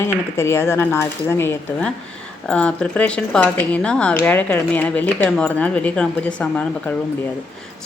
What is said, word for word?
எனக்கு தெரியாது, ஆனால் நான் இப்படி தாங்க ஏற்றுவேன். ப்ரிப்ரேஷன் பார்த்தீங்கன்னா வியாழக்கிழமை, ஏன்னா வெள்ளிக்கிழமை வரதுனால வெள்ளிக்கிழமை பூஜை சாமான் நம்ம கழுவ முடியாது.